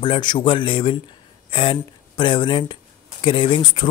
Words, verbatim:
blood sugar level and prevent cravings through